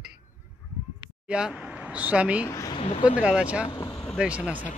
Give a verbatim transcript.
या स्वामी मुकुंदराजाच्या दर्शनासाठी.